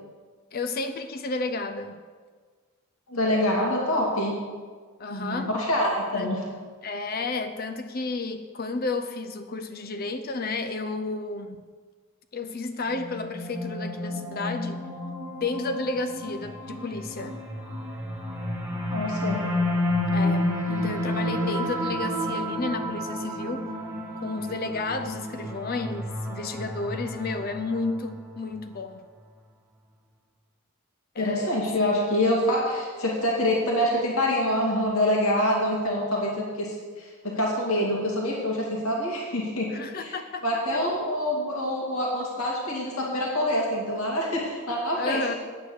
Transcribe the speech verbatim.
Eu sempre quis ser delegada. Delegada, top. Aham. Puxada, então. É, tanto que quando eu fiz o curso de direito, né, eu, eu fiz estágio pela prefeitura daqui da cidade, dentro da delegacia da- de polícia. Nossa. É, então eu trabalhei dentro da delegacia ali, né, na Polícia Civil, com os delegados, escrivões, investigadores, e, meu, é muito, muito bom. Interessante, eu acho que eu, fa- se eu fizesse direito, também acho que eu tentaria uma, uma delegada, ou então talvez eu ficasse, eu ficasse com medo, porque eu sou meio frouxa, assim, sabe? Vai até um, um, um, uma cidade ferida, só a primeira correr, assim, então lá na, lá na frente. Aham.